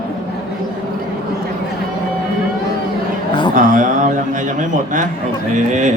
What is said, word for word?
อ้าวยังไงยังไม่หมดนะโอเค